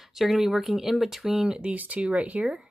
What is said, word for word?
So you're going to be working in between these two right here.